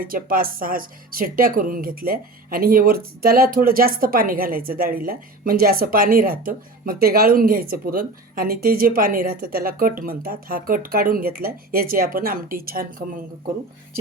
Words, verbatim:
पाच सहा शिट्ट्या करून घेतल्या आणि हे वर त्याला थोडं जास्त पाणी घालायचं डाळीला, म्हणजे असं पाणी राहतं. मग ते गाळून घ्यायचं पुरण आणि ते जे पाणी राहतं त्याला कट म्हणतात. हा कट काढून घेतला, याची आपण आमटी छान खमंग करू.